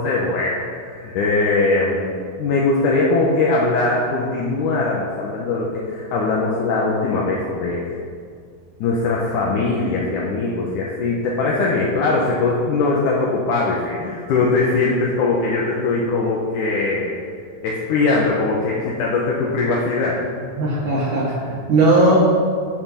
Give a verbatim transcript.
Bueno, eh, me gustaría como que hablar, continuar hablando de lo que hablamos la última vez sobre nuestras familias y amigos y así. ¿Te parece bien? Claro, si tú no estás ocupado, si tú no te sientes como que yo te estoy como que espiando, como que quitándote tu privacidad. No,